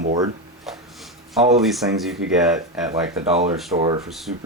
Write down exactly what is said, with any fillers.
board. All of these things you could get at like the dollar store for super